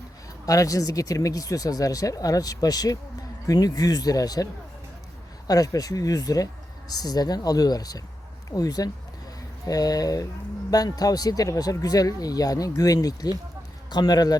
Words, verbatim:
Aracınızı getirmek istiyorsanız arkadaşlar araç başı günlük yüz lira arkadaşlar. Araç başı yüz lira sizlerden alıyorlar arkadaşlar. O yüzden e, ben tavsiye ederim arkadaşlar. Güzel yani güvenlikli kameralar